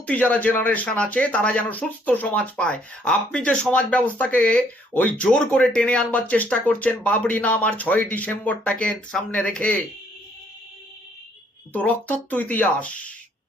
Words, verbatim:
যারা জেনারেশন আছে তারা যেন সুস্থ সমাজ পায়। আপনি যে সমাজ ব্যবস্থাকে ওই জোর করে টেনে আনবার চেষ্টা করছেন বাবরি নাম আর ছয় ডিসেম্বরটাকে সামনে রেখে, তো রক্তাক্ত ইতিহাস।